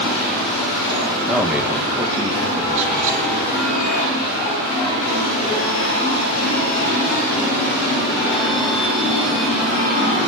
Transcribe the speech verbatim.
Oh, maybe. What can you do with this one?